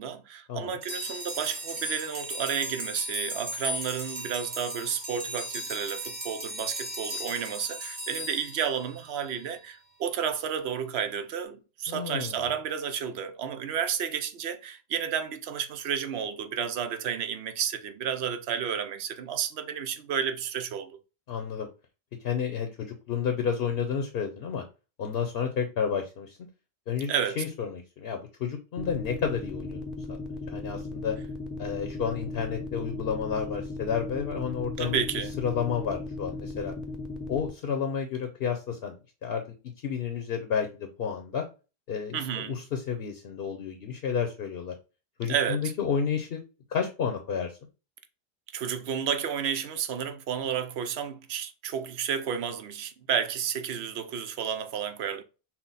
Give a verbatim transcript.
Ama Tamam. günün sonunda başka hobilerin orada araya girmesi, akranların biraz daha böyle sportif aktivitelerle futboldur, basketboldur oynaması benim de ilgi alanımı hâliyle o taraflara doğru kaydırdı. Satrançla Hımm. aram biraz açıldı ama üniversiteye geçince yeniden bir tanışma sürecim oldu. Biraz daha detayına inmek istediğim, biraz daha detaylı öğrenmek istediğim. Aslında benim için böyle bir süreç oldu. Anladım. Peki, hani, eee, çocukluğunda biraz oynadığını söyledin ama ondan sonra tekrar başlamışsın. Öncelikle Evet. şeyi sormak istiyorum. Ya, bu çocukluğunda ne kadar iyi oynuyordun bu satrancı? Hani, aslında, eee, şu an internette uygulamalar var, siteler bile var ama hani, orada Tabii bir ki. sıralama var şu an mesela. O sıralamaya göre kıyaslasan, işte, artık iki binin üzeri belki de puanda, eee, Hı işte, hı. usta seviyesinde oluyor gibi şeyler söylüyorlar. Evet. Çocukluğundaki oynayışı kaç puana koyarsın? Çocukluğumdaki oynayışımı sanırım puan olarak koysam ç çok yükseğe koymazdım hiç. Belki sekiz yüz dokuz yüz falana falan koyardım.